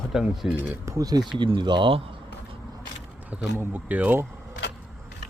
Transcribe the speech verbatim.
화장실 포세식입니다. 다시 한번 볼게요.